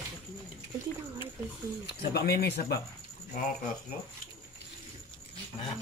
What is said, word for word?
Sapak mimi, sapak. Mau kelas lo? Nah.